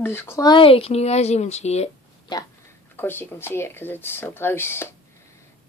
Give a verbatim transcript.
This clay, can you guys even see it? Yeah, of course you can see it because it's so close.